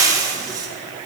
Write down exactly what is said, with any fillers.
(no speech)